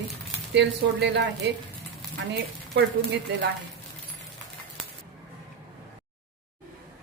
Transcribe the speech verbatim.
तेल सोडलेलं आहे आणि परतून घेतलेलं आहे.